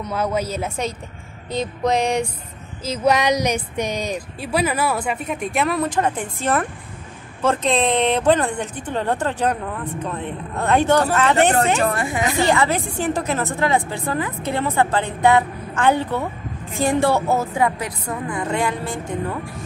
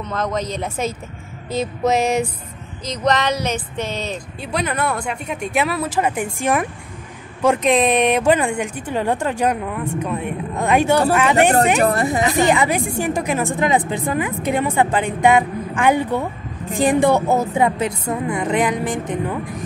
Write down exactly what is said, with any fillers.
como agua y el aceite. Y pues igual este... Y bueno, no, o sea, fíjate, llama mucho la atención porque, bueno, desde el título, el otro yo, ¿no? Así como de, hay dos, a veces, sí, a veces siento que nosotras las personas queremos aparentar algo siendo otra persona realmente, ¿no?